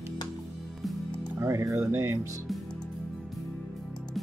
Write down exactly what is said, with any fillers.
All right, here are the names.